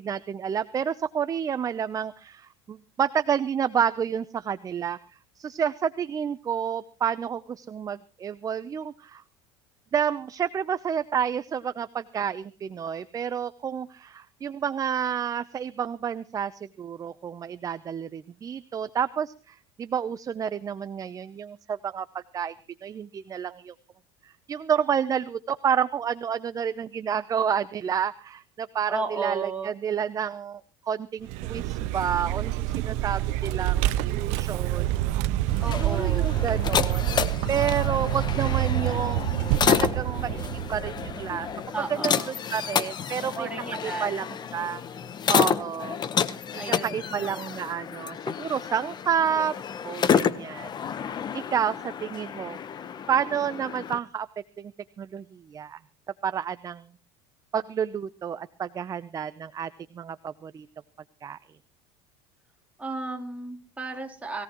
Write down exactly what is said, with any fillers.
natin alam. Pero sa Korea malamang matagal din na bago yun sa kanila. So sa, sa tingin ko, paano ko gustong mag-evolve yung the, syempre masaya tayo sa mga pagkaing Pinoy, pero kung yung mga sa ibang bansa siguro kung maidadali rin dito. Tapos, di ba uso na rin naman ngayon yung sa mga pagkaing Pinoy, hindi na lang yung yung normal na luto, parang kung ano-ano na rin ang ginagawa nila, na parang Oo. nilalagyan nila ng konting twist ba, o sinasabi nilang illusion. Oo, gano'n. Pero wag naman yung talagang maigi pa rin yung lasa. Kapag nandun pa rin, pero may kakaiba lang siya. Oo. May kakaiba lang na ano. Siguro sangkap, o ganyan. Ikaw, sa tingin mo, paano naman makaka-apekto yung teknolohiya sa paraan ng pagluluto at paghahanda ng ating mga paboritong pagkain? Um, para sa